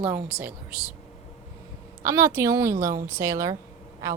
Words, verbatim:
Lone sailors. I'm not the only lone sailor.